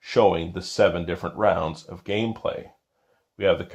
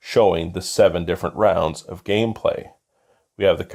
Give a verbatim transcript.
showing the seven different rounds of gameplay. We have the